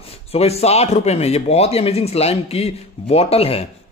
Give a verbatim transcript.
So guys साठ रुपए में ये बहुत ही अमेजिंग स्लाइम की बॉटल है।